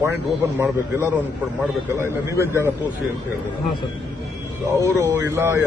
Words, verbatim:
Point open ಮಾಡಬೇಕು, ಎಲ್ಲರೂ ಒಂದು ಮಾಡ್ಬೇಕಲ್ಲ, ಇಲ್ಲ ನೀವೇ ಜಾಗ ತೋರಿಸಿ ಅಂತ ಹೇಳಿದ್ರು. ಅವರು ಇಲ್ಲ